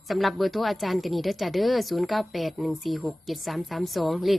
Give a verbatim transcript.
สำหรับเบอร์โทรอาจารย์กันนี่เด้อจ้าเด้อศูนย์ เก้า แปด หนึ่ง สี่ หก เจ็ด สาม สาม สองเลข